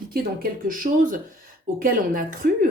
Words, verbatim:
impliqué dans quelque chose auquel on a cru,